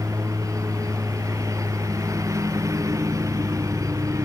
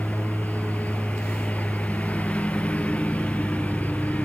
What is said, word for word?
(no speech)